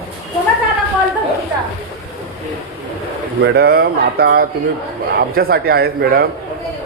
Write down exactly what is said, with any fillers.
Madam आता तुम्ही आमच्यासाठी आहेत मॅडम.